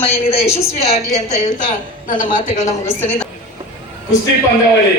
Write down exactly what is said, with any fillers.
ಏನಿದೆ ಯಶಸ್ವಿ ಆಗ್ಲಿ ಅಂತ ಹೇಳ್ತಾ ನನ್ನ ಮಾತುಗಳನ್ನ ಮುಗಿಸ್ತೇನೆ. ಕುಸ್ತಿ ಪಂದ್ಯಾವಳಿ